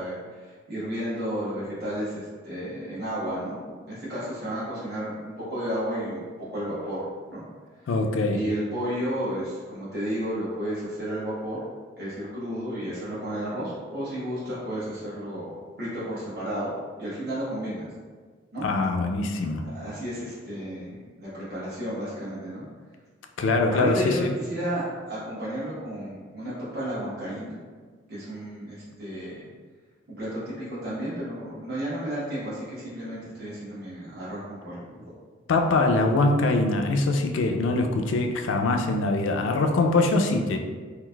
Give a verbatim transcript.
hirviendo los vegetales este, en agua, ¿no? En este caso se van a cocinar un poco de agua y un poco al vapor, ¿no? Ok. Y el pollo, es, como te digo, lo puedes hacer al vapor, es decir, crudo, y hacerlo con el arroz, o si gustas puedes hacerlo frito por separado, y al final lo combinas, ¿no? Ah, buenísimo. Así es este, la preparación, básicamente, ¿no? Claro, claro, Ahorita sí, yo sí. quisiera acompañarlo con una papa a la huancaína, que es un, este, un plato típico también, pero no, ya no me da tiempo, así que simplemente estoy haciendo mi arroz con pollo. Papa a la huancaína, eso sí que no lo escuché jamás en la vida. Arroz con pollo sí te,